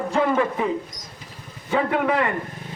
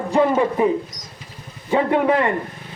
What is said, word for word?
একজন ব্যক্তি, জেন্টলম্যান,